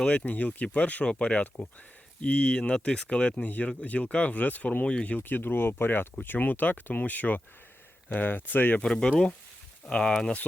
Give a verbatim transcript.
скелетні гілки першого порядку, і на тих скелетних гілках вже сформую гілки другого порядку. Чому так? Тому що це я приберу, а на